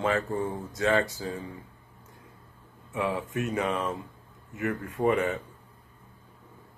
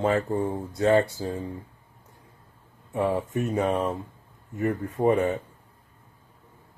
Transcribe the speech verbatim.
Michael Jackson uh, phenom year before that.